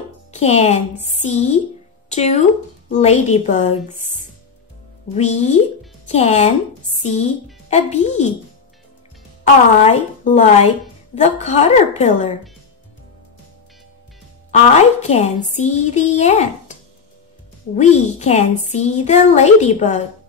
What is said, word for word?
can see two ladybugs. We can see a bee. I like the caterpillar. I can see the ant. We can see the ladybug.